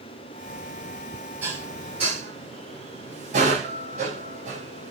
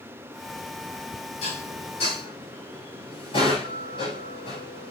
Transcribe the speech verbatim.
(no speech)